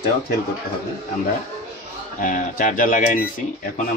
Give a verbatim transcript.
খেয়াল করতে হবে। আমরা চার্জার লাগাই নিছি, এখন